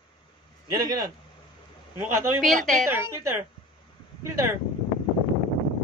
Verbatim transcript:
Ganun, ganun. Mukha, tawi mo filter. Filter, filter. Filter.